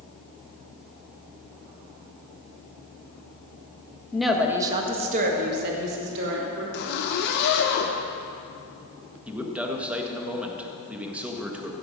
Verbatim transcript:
"Nobody shall disturb you," said Missus Durant quickly. He whipped out of sight in a moment, leaving Silver to